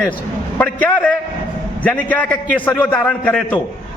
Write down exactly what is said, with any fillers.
પણ ક્યારે જેની કહેવાય કે કેસરીઓ ધારણ કરે તો